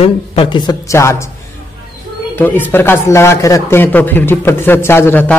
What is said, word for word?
प्रतिशत चार्ज। तो इस प्रकार से लगा के रखते हैं तो फिफ्टी प्रतिशत चार्ज रहता है।